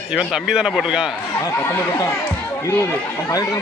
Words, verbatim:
இவன் தம்பி தானே போட்டிருக்கான். பத்தொன்பது இருபது